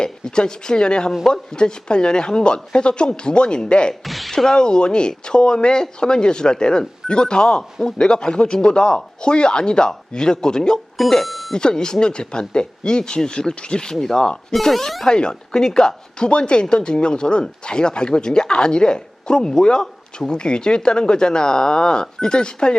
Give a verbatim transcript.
이천십칠 년에 한 번, 이천십팔 년에 한 번 해서 총 두 번인데 최강욱 의원이 처음에 서면 제출할 때는 이거 다 어? 내가 발급해 준 거다, 허위 아니다 이랬거든요. 근데 이천이십 년 재판 때 이 진술을 뒤집습니다. 이천십팔 년, 그러니까 두 번째 인턴 증명서는 자기가 발급해 준 게 아니래. 그럼 뭐야? 조국이 위조했다는 거잖아. 이천십팔 년